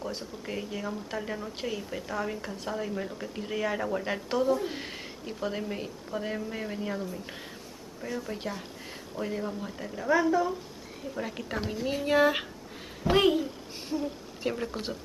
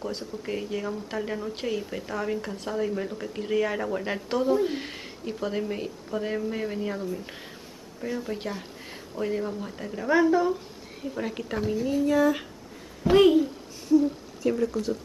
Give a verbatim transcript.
cosas porque llegamos tarde anoche y pues estaba bien cansada y me, lo que quería era guardar todo y poderme, poderme venir a dormir. Pero pues ya, hoy le vamos a estar grabando. Y por aquí está mi niña. Uy. Siempre con su